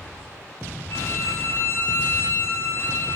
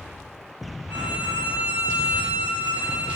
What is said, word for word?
(no speech)